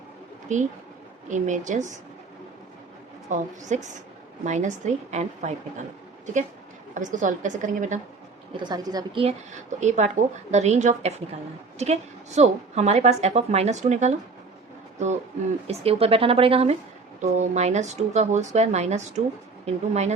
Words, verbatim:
P images of six minus three and five निकालो। ठीक है, अब इसको सॉल्व कैसे करेंगे बेटा, ये तो सारी चीज़ अभी की है। तो ए पार्ट को द रेंज ऑफ एफ निकालना है। ठीक है, सो so, हमारे पास एफ ऑफ माइनस टू निकालो, तो इसके ऊपर बैठाना पड़ेगा हमें। तो माइनस टू का whole square minus two into minus